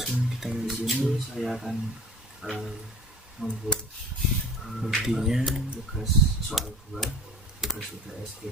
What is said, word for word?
kita di sini saya akan uh, membuat uh, buktinya tugas soal dua tugas U T S G